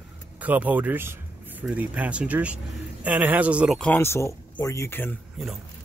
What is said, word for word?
cup holders for the passengers, and it has this little console where you can, you know,